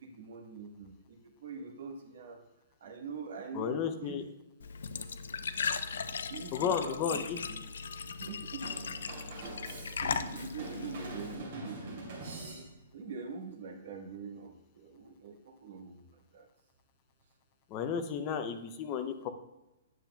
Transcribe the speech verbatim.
quick money. If before you don't see her, I know, I But you know. know, say, but go on, go on. If I think there are movies like that going on. There are mo- there are a couple of movies like that. but you know, see now, if you see money pop